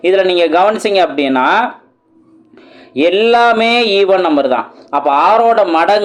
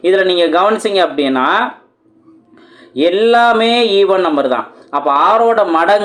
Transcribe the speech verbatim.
இதில் நீங்கள் கவனிச்சிங்க அப்படின்னா எல்லாமே ஈவன் நம்பர் தான். அப்போ ஆறோட மடங்கு